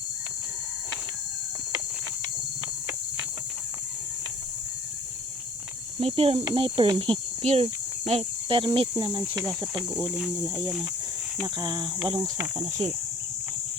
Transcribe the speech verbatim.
May, per, may permit, pure, may permit naman sila sa pag-uuling nila. Ayan na, naka walong sako na sila.